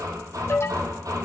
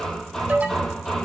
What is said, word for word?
(no speech)